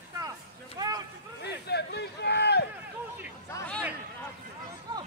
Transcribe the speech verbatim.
Bliżej, bliżej!